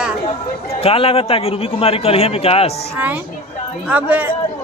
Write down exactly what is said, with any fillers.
का लगता कि रूबी कुमारी करिए विकास अब